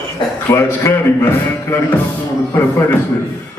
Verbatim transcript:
Clutch Cuddy, man. Cuddy, I'm doing the finish it.